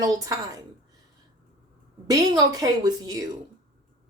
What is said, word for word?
old time. Being okay with you